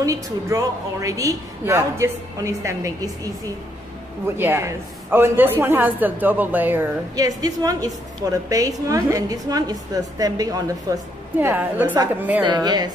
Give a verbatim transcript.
don't need to draw already. Now yeah. just only stamping. It's easy. Yeah. Yes. Oh, and this one has the double layer. Yes, this one is for the base one, mm-hmm. and this one is the stamping on the first. Yeah, the, it looks like a mirror. Yes.